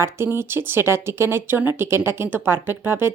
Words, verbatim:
বাড়তি নিয়েছি, সেটা চিকেনের জন্য। চিকেনটা কিন্তু পারফেক্টভাবে